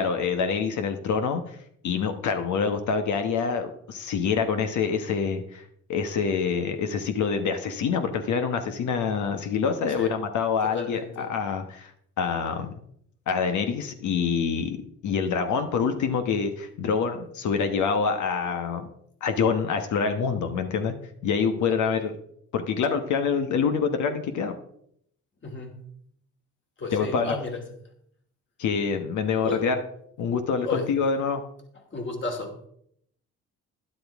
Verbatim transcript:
claro, eh, Daenerys en el trono y me, claro, me hubiera gustado que Arya siguiera con ese, ese, ese, ese ciclo de, de asesina, porque al final era una asesina sigilosa, Sí, hubiera matado a alguien, totalmente. a, a, a Daenerys y, y el dragón, por último, que Drogon se hubiera llevado a, a, a Jon a explorar el mundo, ¿me entiendes? Y ahí pudieran haber, porque claro, al final el, el único Targaryen que queda. Ujú. Pues Ya pues sí, ah, Pablo, mira, que me debo pues, retirar. Un gusto hablar oye, contigo de nuevo. un gustazo.